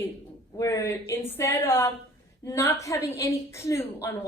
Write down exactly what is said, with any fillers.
Where instead of not having any clue on